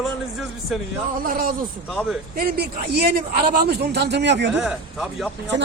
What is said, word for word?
Lan izliyoruz biz senin ya. Allah razı olsun. Tabii. Benim bir yeğenim araba almıştı, onun tanıtımını yapıyorduk. He, tabii yapın yapın.